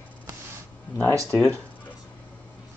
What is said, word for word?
Nice, dude.